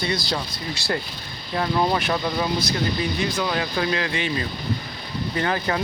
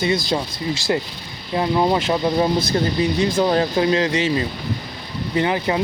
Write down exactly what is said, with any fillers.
sekiz jant yüksek. Yani normal şartlarda ben bisiklete bindiğim zaman ayaklarım yere değmiyor. Binerken